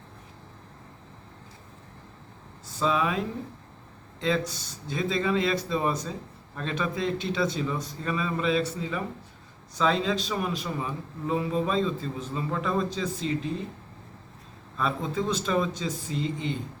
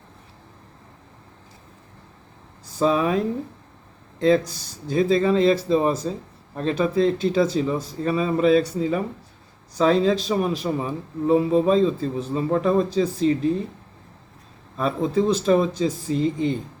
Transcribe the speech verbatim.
Sine x, যেহেতু এখানে x দেওয়া আছে, আগেটাতে টিটা ছিল, এখানে আমরা এক্স নিলাম। সাইন এক্স সমান সমান লম্ব বাই অতিভুজ, লম্বটা হচ্ছে সিডি আর অতিভুজটা হচ্ছে সিই।